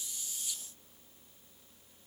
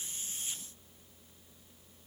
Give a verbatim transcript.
(no speech)